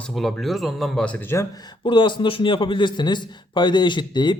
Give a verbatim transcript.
bulabiliyoruz? Ondan bahsedeceğim. Burada aslında şunu yapabilirsiniz. Payda eşit deyip